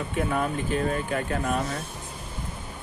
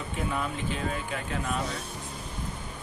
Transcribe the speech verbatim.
आपके नाम लिखे हुए हैं, क्या क्या नाम है।